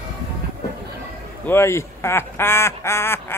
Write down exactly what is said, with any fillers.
Woi.